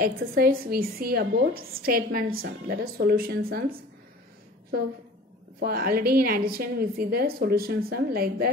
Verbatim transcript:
exercise we see about statement sum, that is solution sums. So for already in addition we see the solution sum like that.